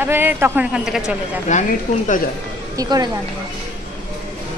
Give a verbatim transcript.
তবে তখন এখান থেকে চলে যাবে। প্ল্যানেট কোনটা যায় কি করে জানবো?